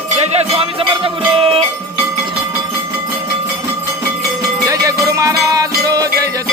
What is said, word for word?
जय जय Swami Samarth गुरु, जय जय Guru Maharaj गुरु, जय जय